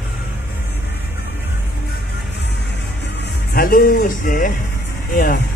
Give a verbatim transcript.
Halus ya. Iya.